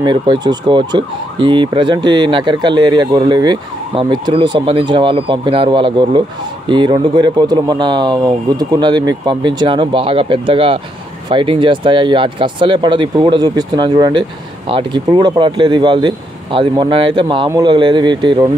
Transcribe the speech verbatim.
మీరు పోయి చూసుకోవచ్చు. ఈ ప్రజెంట్ ఈ నకరికల్ ఏరియా గొర్రెలు ఇవి మా మిత్రులు సంబంధించిన వాళ్ళు పంపినారు వాళ్ళ గొర్రెలు. ఈ రెండు గొర్రె పోతులు మొన్న గుద్దుకున్నది మీకు పంపించినాను. బాగా పెద్దగా ఫైటింగ్ చేస్తాయి, వాటికి అస్సలే పడదు. ఇప్పుడు కూడా చూపిస్తున్నాను చూడండి, వాటికి ఇప్పుడు కూడా పడట్లేదు ఇవాళది. అది మొన్ననైతే మామూలుగా లేదు. వీటి రెండు